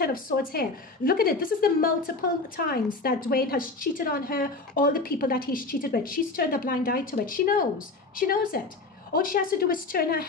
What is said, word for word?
of Swords here. Look at it. This is the multiple times that Dwayne has cheated on her, all the people that he's cheated with. She's turned a blind eye to it. She knows. She knows it. All she has to do is turn her